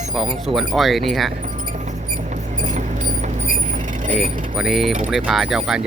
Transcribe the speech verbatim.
ของสวนอ้อยนี่ฮะนี่วันนี้ผมได้พาเจ้ากัน